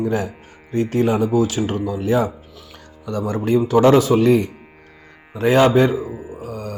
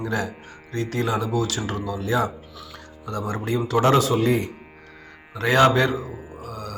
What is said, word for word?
ங்கிற ரீதியில் அனுபவிச்சுட்டு இருந்தோம் இல்லையா. அதை மறுபடியும் தொடர சொல்லி நிறையா பேர்